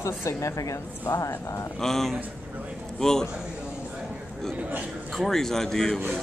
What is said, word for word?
What's the significance behind that? Um, well, Corey's idea was